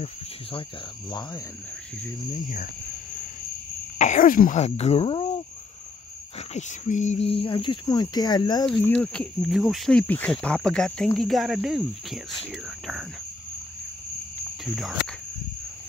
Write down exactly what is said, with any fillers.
She's like a lion. She's even in here. There's my girl. Hi, sweetie. I just want to say I love you. You go sleep because Papa got things he gotta do. You can't see her. Darn. Too dark.